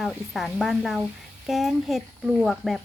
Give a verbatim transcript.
ชาวอีสานบ้านเราแกงเห็ดปลวกแบบ